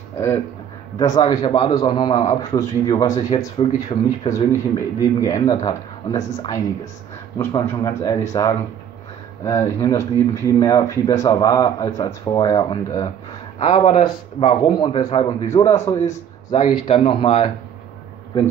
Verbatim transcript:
Äh, das sage ich aber alles auch nochmal im Abschlussvideo, was sich jetzt wirklich für mich persönlich im Leben geändert hat. Und das ist einiges, muss man schon ganz ehrlich sagen. Äh, ich nehme das Leben viel mehr, viel besser wahr als, als vorher. Und, äh, aber das Warum und Weshalb und Wieso das so ist, sage ich dann nochmal